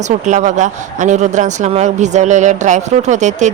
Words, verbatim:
सुटला बघा आणि रुद्रांशला मग भिजवलेले ड्रायफ्रूट होते ते